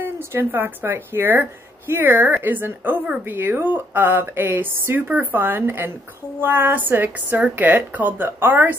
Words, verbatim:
Jen Foxbot here. Here is an overview of a super fun and classic circuit called the R